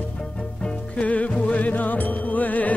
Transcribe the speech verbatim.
Qué buena fue